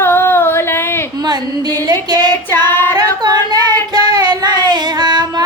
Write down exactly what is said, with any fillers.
मंदिर के चार कोने खेले हम